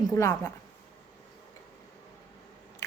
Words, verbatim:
กุหลาบอะ